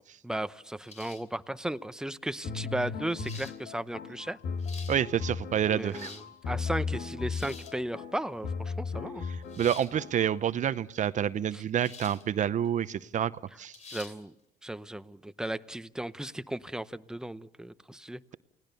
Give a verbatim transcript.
Bah, f- ça fait vingt euros par personne, quoi. C'est juste que si tu vas à deux, c'est clair que ça revient plus cher. Oui, c'est sûr, faut pas y aller à deux. Mais à cinq et si les cinq payent leur part, euh, franchement, ça va, hein. Mais là, en plus, t'es au bord du lac, donc t'as t'as la baignade du lac, t'as un pédalo, et cetera quoi. J'avoue, j'avoue, j'avoue. Donc, t'as l'activité en plus qui est compris, en fait, dedans, donc euh, trop stylé.